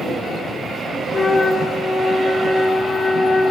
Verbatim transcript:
(no speech)